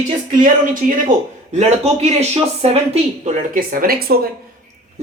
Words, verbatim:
चीज क्लियर होनी चाहिए। देखो लड़कों की रेशियो सेवन थी तो लड़के सेवन एक्स हो गए,